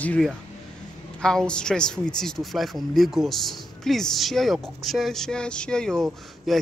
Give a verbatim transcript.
Nigeria, how stressful it is to fly from Lagos. Please share your share share share your your